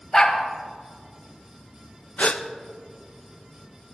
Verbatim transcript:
(no speech)